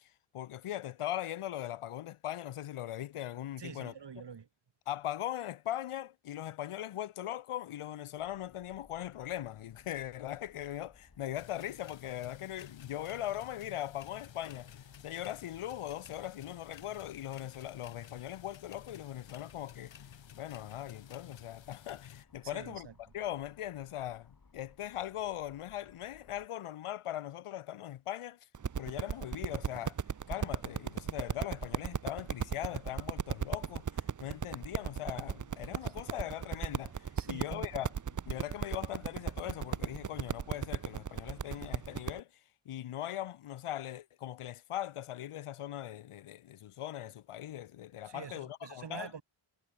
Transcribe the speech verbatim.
Porque fíjate, estaba leyendo lo del apagón de España, no sé si lo viste en algún Sí, tipo de sí, yo lo vi, yo noticia. lo vi. Apagón en España y los españoles vueltos locos y los venezolanos no entendíamos cuál es el problema. Y que de verdad es que me dio, me dio hasta risa porque de verdad que no- yo veo la broma y mira, apagón en España. Seis horas sin luz o doce horas sin luz, no recuerdo. Y los venezolanos, los españoles vueltos locos y los venezolanos como que, bueno, ay, entonces, o sea, después de Sí, tu exacto. preocupación, ¿me entiendes? O sea, este es algo, no es, al- no es algo normal para nosotros estando en España, pero ya lo hemos vivido, o sea, cálmate. Entonces, de verdad, los españoles estaban criciados, estaban vueltos locos, no entendían, o sea, era una cosa de verdad tremenda. Y Sí, yo, y mira, de verdad que me dio bastante risa todo eso, porque dije, coño, no puede ser que los españoles estén a este nivel y no haya, no, o sea, le- como que les falta salir de esa zona, de, de, de- de su zona, de su país, de, de- de la sí, parte de eso, Europa eso como se me hace tal.